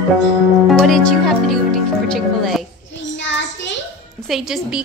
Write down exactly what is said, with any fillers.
What did you have to do for Chick-fil-A? Nothing. Say just be